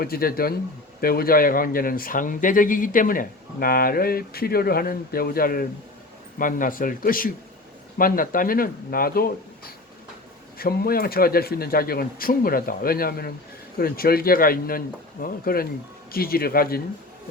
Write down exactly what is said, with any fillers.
어찌됐든 배우자의 관계는 상대적이기 때문에 나를 필요로 하는 배우자를 만났을 것이 만났다면은 나도 현모양처가 될 수 있는 자격은 충분하다. 왜냐하면 그런 절개가 있는 어? 그런 기질을 가진